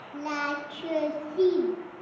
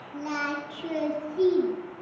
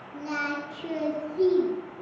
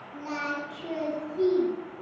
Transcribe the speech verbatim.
Lateral seal.